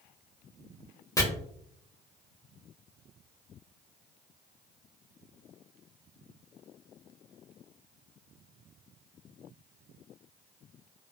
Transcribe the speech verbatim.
(no speech)